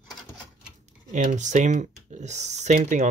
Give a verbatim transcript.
And same same thing on